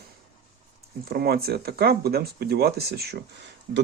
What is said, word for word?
Інформація така, будемо сподіватися, що до